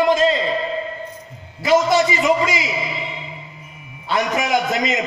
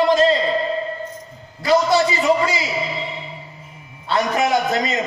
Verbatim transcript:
मध्ये गवताची झोपडी, अंतराला जमीन